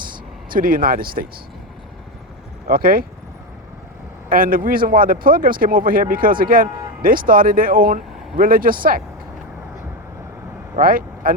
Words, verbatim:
to the United States. Okay? And the reason why the Pilgrims came over here, because again, they started their own religious sect. Right? And